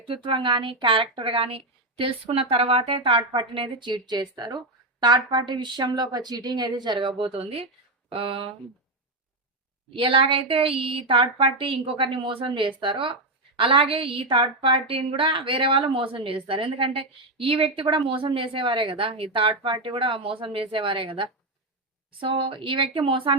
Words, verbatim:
వ్యక్తిత్వం కానీ క్యారెక్టర్ కానీ తెలుసుకున్న తర్వాతే థర్డ్ పార్టీ అనేది చీట్ చేస్తారు. థర్డ్ పార్టీ విషయంలో ఒక చీటింగ్ అనేది జరగబోతుంది. ఎలాగైతే ఈ థర్డ్ పార్టీ ఇంకొకరిని మోసం చేస్తారో అలాగే ఈ థర్డ్ పార్టీని కూడా వేరే వాళ్ళు మోసం చేస్తారు. ఎందుకంటే ఈ వ్యక్తి కూడా మోసం చేసేవారే కదా, ఈ థర్డ్ పార్టీ కూడా మోసం చేసేవారే కదా. సో ఈ వ్యక్తి మోసాన్ని